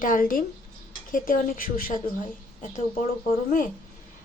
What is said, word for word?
ডাল ডিম খেতে অনেক সুস্বাদু হয়। এত বড় গরমে